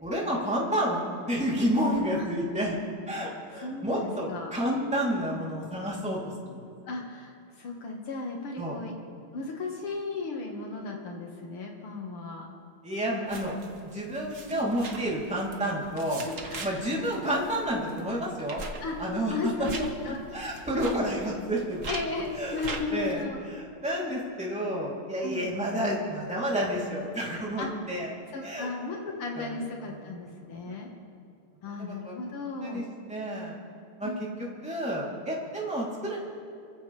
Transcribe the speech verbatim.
これが簡単っていう疑問符がついて、そうなんもっとですか。簡単なものを探そうとする。あ、そっか、じゃあやっぱりこう、いそ難しいものだったんですね、パンは。う。いや、あの、自分が思っている簡単と、まあ、十分簡単なんだと思いますよ。あの、あ、そうですか。プロから言わせると。ええ、なるほど。ええ。なんですけど、いやいや、まだまだまだでしょとか思っあ、て、そっか、もっと簡単にしたかったんですね。ああ、だからばっなるほかりど。して、まあ、結局、え、でも作る